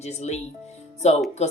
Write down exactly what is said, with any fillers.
just leave. So, because